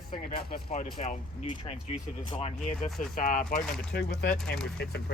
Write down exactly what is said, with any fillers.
thing about this boat is our new transducer design here. This is uh, boat number two with it, and we've had some